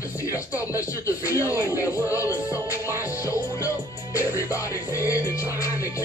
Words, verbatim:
See that stuff that you can feel like that world is on my shoulder. Everybody's in and trying to